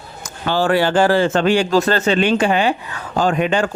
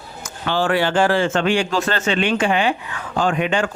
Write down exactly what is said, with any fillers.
और अगर सभी एक दूसरे से लिंक हैं और हेडर